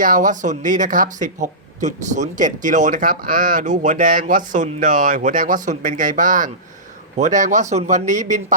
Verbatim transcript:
ยาววัดสุนนี่นะครับ สิบหกจุดศูนย์เจ็ด กิโลนะครับอ่าดูหัวแดงวัดสุนหน่อยหัวแดงวัดสุนเป็นไงบ้างหัวแดงวัดสุนวันนี้บินไป